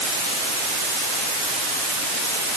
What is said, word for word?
(no speech)